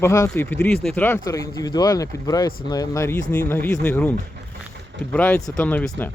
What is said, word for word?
Багато і під різний трактор індивідуально підбирається на, на, різний, на різний ґрунт. Підбирається там навісне.